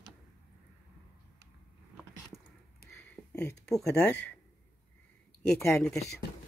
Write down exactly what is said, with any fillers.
Evet, bu kadar yeterlidir.